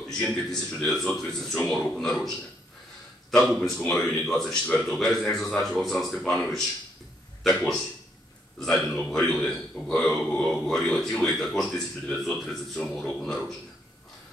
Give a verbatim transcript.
жінки тисяча дев'ятсот тридцять сьомого року народження. Та в Лубенському районі двадцять четвертого березня, як зазначив Олександр Степанович, також знайдено обгоріле, обгоріле тіло і також тисяча дев'ятсот тридцять сьомого року народження.